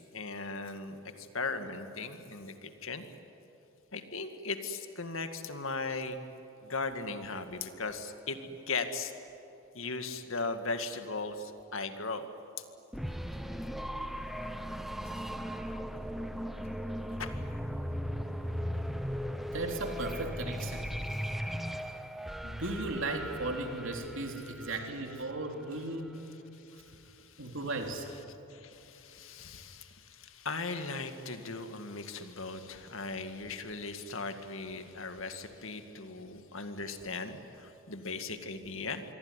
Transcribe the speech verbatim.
and experimenting in the kitchen. I think it connects to my gardening hobby because it gets use the vegetables I grow. That's a perfect connection. Do you like following recipes exactly or do you improvise? I like to do a mix of both. I usually start with a recipe to understand the basic idea